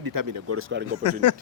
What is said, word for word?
determine a goal scoring opportunity.